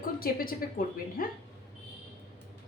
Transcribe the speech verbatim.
খুব চেপে চেপে করবেন। হ্যাঁ,